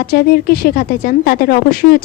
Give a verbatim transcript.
বাচ্চাদেরকে শেখাতে চান তাদের অবশ্যই